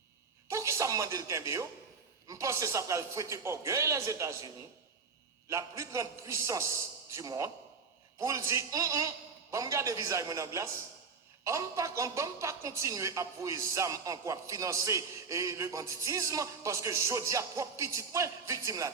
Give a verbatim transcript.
Pour qui ça me demande le Kembéo? Je pense que ça va le fouetter orgueil les États-Unis, la plus grande puissance du monde, pour dire, hum hum, bon, regarder le visage dans la glace. On ne peut pas continuer à avoir des âmes encore à financer le banditisme parce que je dis à propre petit point victime là.